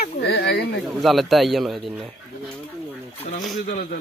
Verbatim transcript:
জালে তাই ইয়ে নয় দিন না